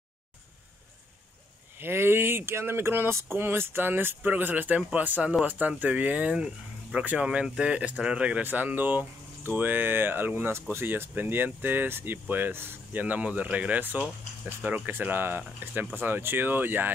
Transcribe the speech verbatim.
Hey, ¿qué onda, micrófonos? ¿Cómo están? Espero que se lo estén pasando bastante bien. Próximamente estaré regresando. Tuve algunas cosillas pendientes y pues ya andamos de regreso. Espero que se la estén pasando chido. Ya